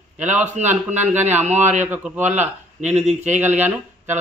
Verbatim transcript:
ఎలా వస్తుందో అనుకున్నాను, కానీ అమ్మవారి యొక్క కృప వల్ల నేను దీన్ని చేయగలిగాను.